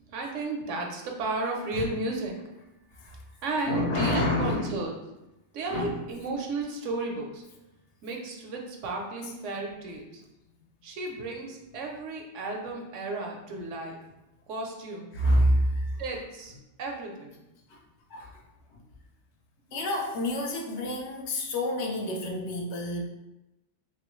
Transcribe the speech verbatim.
I think that's the power of real music. And real concerts. They are like emotional storybooks mixed with sparkling fairy tales. She brings every album era to life. Costume, sets, everything. You know, music brings so many different people